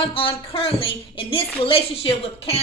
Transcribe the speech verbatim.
on currently in this relationship with Cancer.